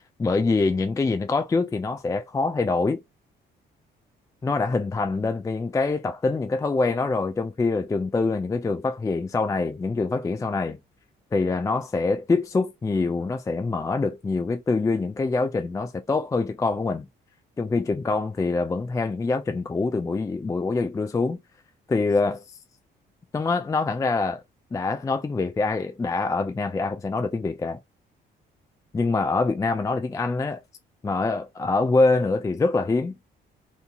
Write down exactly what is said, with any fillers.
Bởi vì những cái gì nó có trước thì nó sẽ khó thay đổi, nó đã hình thành nên cái- những cái tập tính, những cái thói quen đó rồi, trong khi là trường tư là những cái trường phát hiện sau này, những trường phát triển sau này thì là nó sẽ tiếp xúc nhiều, nó sẽ mở được nhiều cái tư duy, những cái giáo trình nó sẽ tốt hơn cho con của mình. Trong khi trường công thì là vẫn theo những cái giáo trình cũ từ bộ bộ, bộ giáo dục đưa xuống. Thì là nó nói nói thẳng ra là đã nói tiếng Việt thì ai đã ở Việt Nam thì ai cũng sẽ nói được tiếng Việt cả, nhưng mà ở Việt Nam mà nói là tiếng Anh á, mà ở, ở quê nữa thì rất là hiếm.